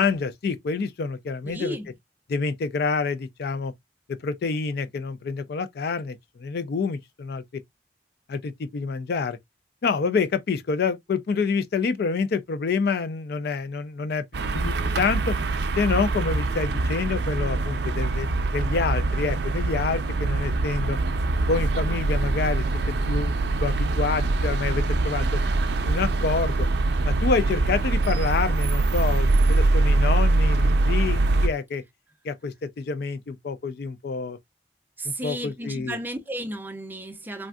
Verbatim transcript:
Mangia, sì, quelli sono chiaramente Sì. perché deve integrare, diciamo, le proteine che non prende con la carne, ci sono i legumi, ci sono altri altri tipi di mangiare. No, vabbè, capisco, da quel punto di vista lì probabilmente il problema non è non non è più tanto, se non, come mi stai dicendo, quello appunto del del degli altri, ecco, degli altri che non essendo voi in famiglia magari siete più più abituati, cioè ormai avete trovato un accordo, ma tu hai cercato di parlarne, non so, cosa sono i nonni, gli zii, chi è che che ha questi atteggiamenti un po' così, un po' un po' Sì, così principalmente i nonni, sia da un